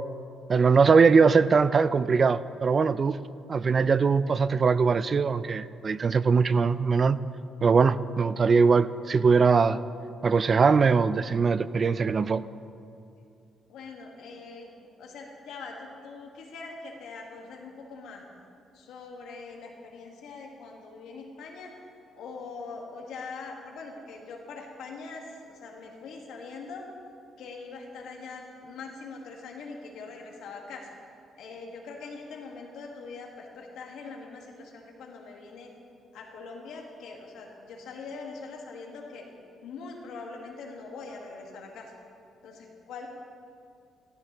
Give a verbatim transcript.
Pero no sabía que iba a ser tan, tan complicado. Pero bueno, tú, al final ya tú pasaste por algo parecido, aunque la distancia fue mucho men- menor. Pero bueno, me gustaría igual si pudiera aconsejarme o decirme de tu experiencia que tan fue. Bueno, eh, o sea, ya va, tú, tú quisieras que te aconseje un poco más sobre la experiencia de cuando viví en España o, o ya, pero bueno, porque yo para España, s- o sea, me fui sabiendo que iba a estar allá máximo tres años y que yo regresaba a casa. Eh, yo creo que en este momento de tu vida, pues tú estás en la misma situación que cuando me vine a Colombia, que, o sea, yo salí de Venezuela sabiendo que muy probablemente no voy a regresar a casa. Entonces, ¿cuál